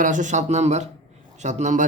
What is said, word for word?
আসো সাত নাম্বার সাত নাম্বার